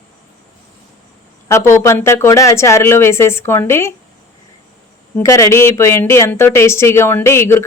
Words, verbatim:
ఆ పోపు అంతా కూడా ఆ చారులో వేసేసుకోండి. ఇంకా రెడీ అయిపోయింది. ఎంతో టేస్టీగా ఉండి ఇగురు